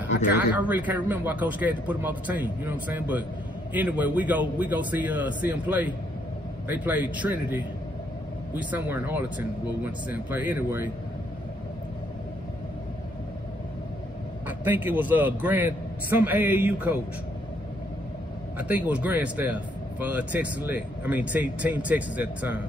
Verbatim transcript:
I, I, I really can't remember why Coach K had to put him off the team. You know what I'm saying? But anyway, we go we go see uh, see him play. They played Trinity. We somewhere in Arlington where we went to see him play. Anyway, I think it was a uh, Grand some A A U coach. I think it was Grandstaff for uh, Texas Select. I mean, Team Texas at the time.